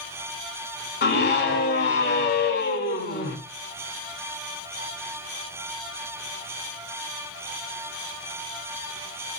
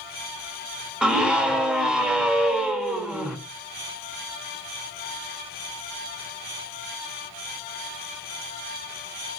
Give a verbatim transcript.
(no speech)